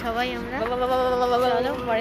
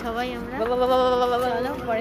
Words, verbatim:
সবাই আমরা চলো পরে